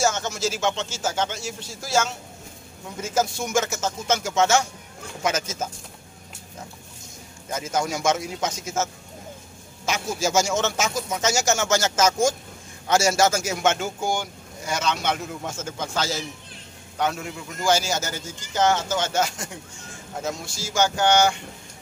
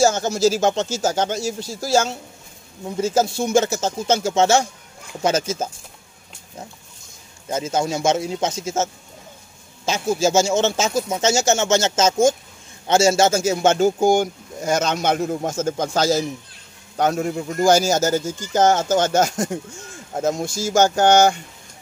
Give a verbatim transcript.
yang akan menjadi Bapa kita, karena iblis itu yang memberikan sumber ketakutan kepada kepada kita. Ya. Ya, di tahun yang baru ini pasti kita takut, ya banyak orang takut, makanya karena banyak takut, ada yang datang ke Mbah Dukun, eh, ramal dulu masa depan saya ini. Tahun dua ribu dua puluh dua ini ada rezeki kah, atau ada ada musibah kah,